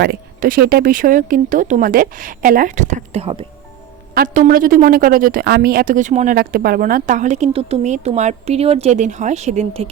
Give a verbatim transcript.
পারে, তো সেটা বিষয়েও কিন্তু তোমাদের অ্যালার্ট থাকতে হবে। আর তোমরা যদি মনে করো যে আমি এত কিছু মনে রাখতে পারবো না, তাহলে কিন্তু তুমি তোমার পিরিয়ড যেদিন হয় সেদিন থেকে